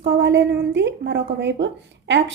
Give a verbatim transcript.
కోవాలని ఉంది. మరొక వైపు యాక్షన్